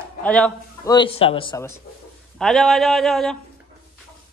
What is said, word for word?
आ जाओ। ओए शाबाश शाबाश, आ जाओ आ जाओ आ जाओ आ जाओ।